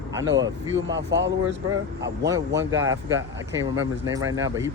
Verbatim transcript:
I know a few of my followers, bro. I one one guy, I forgot, I can't remember his name right now, but he